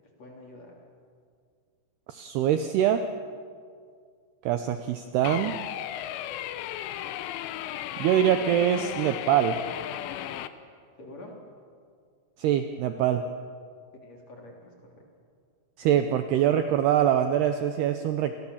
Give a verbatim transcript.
¿Me pueden ayudar? Suecia, Kazajistán. Yo diría que es Nepal. ¿Seguro? Sí, Nepal. Sí, es correcto, es correcto. Sí, porque yo recordaba la bandera de Suecia es un rectángulo.